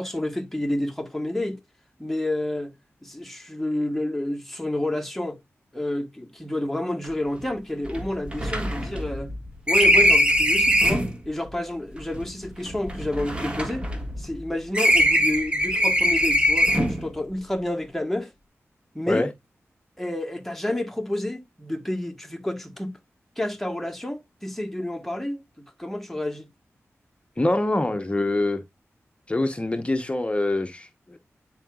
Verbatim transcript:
sur le fait de payer les, les trois premiers dates, mais euh, c'est- je suis le- le- le- sur une relation euh, qui qui doit vraiment durer long terme, qu'elle ait au moins la décence de dire euh, ouais, ouais, j'ai envie de payer aussi, tu vois. Et genre, par exemple, j'avais aussi cette question que j'avais envie de te poser, c'est imaginons au bout de deux, trois premiers dates, tu vois, tu t'entends ultra bien avec la meuf, mais Ouais. elle, elle t'a jamais proposé de payer. Tu fais quoi? Tu coupes, caches ta relation, t'essayes de lui en parler, c- comment tu réagis? Non, non, non, je... j'avoue, c'est une bonne question. Euh,